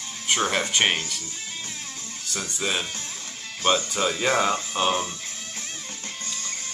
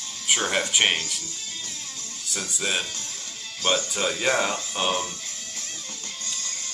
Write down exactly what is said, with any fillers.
sure have changed since then. But uh, yeah, um,